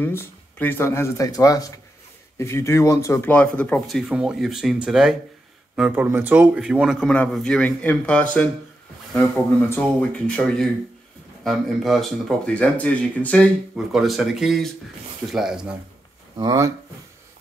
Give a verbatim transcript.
please don't hesitate to ask. If you do want to apply for the property from what you've seen today, no problem at all. If you want to come and have a viewing in person, no problem at all. We can show you um, in person. The property is empty, as you can see. We've got a set of keys. Just let us know. All right.